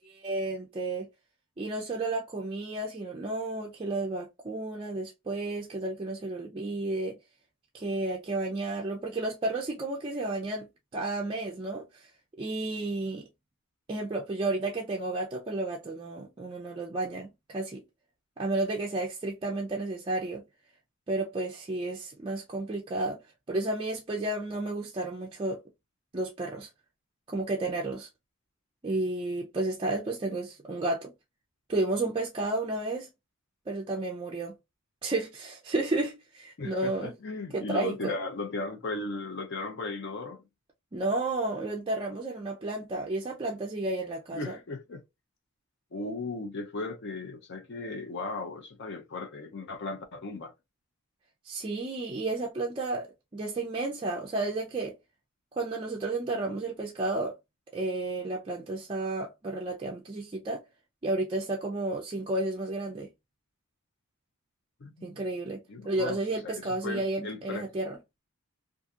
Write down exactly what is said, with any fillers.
pendiente, y no solo la comida, sino no, que las vacunas después, que tal que no se le olvide, que hay que bañarlo, porque los perros sí como que se bañan cada mes, ¿no? Y, ejemplo, pues yo ahorita que tengo gato, pues los gatos no, uno no los baña casi, a menos de que sea estrictamente necesario, pero pues sí es más complicado. Por eso a mí después ya no me gustaron mucho los perros, como que tenerlos. Y pues esta vez pues tengo es un gato. Tuvimos un pescado una vez, pero también murió. No, qué Y lo trágico. tiraron, lo tiraron por el, lo tiraron por el inodoro. No, lo enterramos en una planta y esa planta sigue ahí en la casa. Uh, qué fuerte. O sea que, wow, eso está bien fuerte. Es una planta tumba. Sí, y esa planta ya está inmensa. O sea, desde que cuando nosotros enterramos el pescado, eh, la planta está pues, relativamente chiquita y ahorita está como cinco veces más grande. Increíble. Y Pero yo no sé wow, si o el sea, eso pescado fue sigue ahí el, en, el en esa pre. tierra.